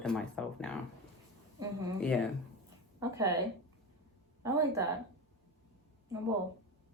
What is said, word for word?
to myself now. Mm-hmm. Yeah. Okay. I like that. No bull.